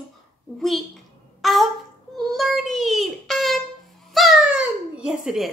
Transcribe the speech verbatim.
week of learning and fun. Yes, it is.